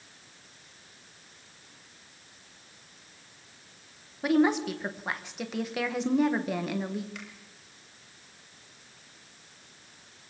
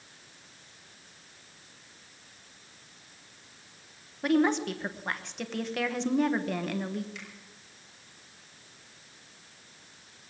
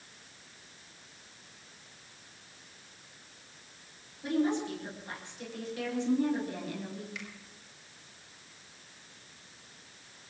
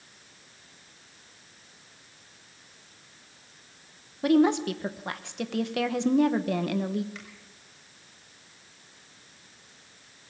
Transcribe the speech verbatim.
But he must be perplexed if the affair has never been in the least